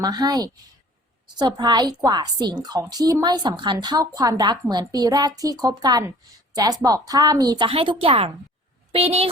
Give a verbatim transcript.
มาให้เซอร์ไพรส์กว่าสิ่งของที่ไม่สำคัญเท่าความรักเหมือนปีแรกที่คบกันแจสบอกถ้ามีจะให้ทุกอย่างปีนี้